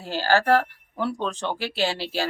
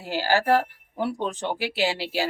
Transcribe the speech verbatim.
हैं, अतः उन पुरुषों के कहने के